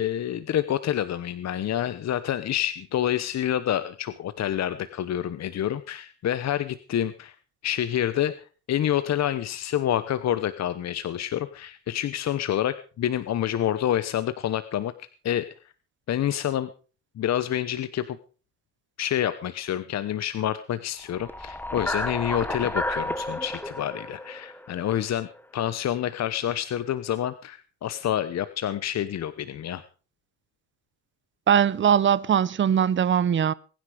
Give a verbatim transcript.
direkt otel adamıyım ben ya. Zaten iş dolayısıyla da çok otellerde kalıyorum, ediyorum. Ve her gittiğim şehirde en iyi otel hangisiyse muhakkak orada kalmaya çalışıyorum. E çünkü sonuç olarak benim amacım orada o esnada konaklamak. E ben insanım, biraz bencillik yapıp şey yapmak istiyorum. Kendimi şımartmak istiyorum. O yüzden en iyi otele bakıyorum sonuç itibariyle. Hani o yüzden pansiyonla karşılaştırdığım zaman asla yapacağım bir şey değil o benim ya. Ben vallahi pansiyondan devam ya.